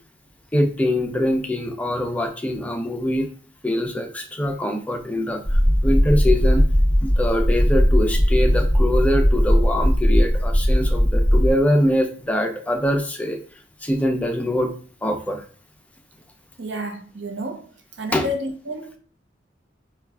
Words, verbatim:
Eating, drinking, or watching a movie feels extra comfort in the winter season. The desire to stay the closer to the warm create a sense of the togetherness that other se- season does not offer. Yeah, you know, another reason